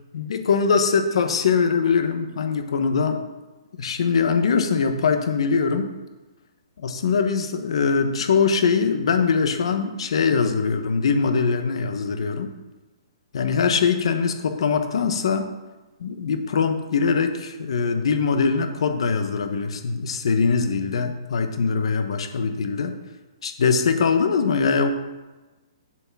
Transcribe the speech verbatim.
Bir konuda size tavsiye verebilirim. Hangi konuda? Şimdi hani diyorsun ya Python biliyorum. Aslında biz e, çoğu şeyi ben bile şu an şeye yazdırıyorum. Dil modellerine yazdırıyorum. Yani her şeyi kendiniz kodlamaktansa bir prompt girerek e, dil modeline kod da yazdırabilirsiniz. İstediğiniz dilde, Python'dır veya başka bir dilde. Hiç destek aldınız mı? Ya